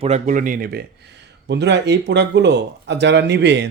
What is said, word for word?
প্রোডাক্টগুলো নিয়ে নেবে। বন্ধুরা এই প্রোডাক্টগুলো যারা নেবে